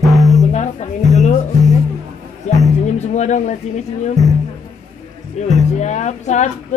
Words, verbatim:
Bentar, pakai ini dulu. Siap, senyum semua dong, lihat sini senyum. Yuk, siap, satu.